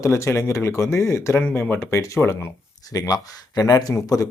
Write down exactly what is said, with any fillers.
பத்து லட்சம் இளைஞர்களுக்கு வந்து திறன் மேம்பாட்டு பயிற்சி வழங்கணும். சரிங்களா? ரெண்டாயிரத்தி முப்பது